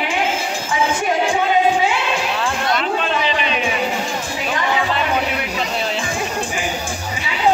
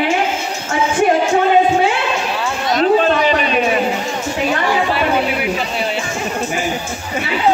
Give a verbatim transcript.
अच्छे अच्छों ने इसमें तैयार